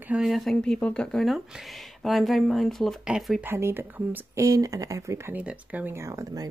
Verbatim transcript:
kind of thing people have got going on. But I'm very mindful of every penny that comes in and every penny that's going out at the moment.